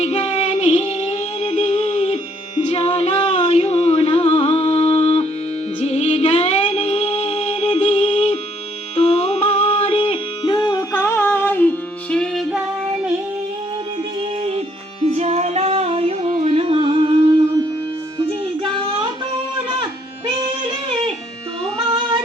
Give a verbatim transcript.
জ্ঞানের দীপ জ্বালায় না, যে জ্ঞানের দীপ তোমার লুকায়, সে জ্ঞানের দীপ জ্বালায় না। যে যাতনা পেলে তোমার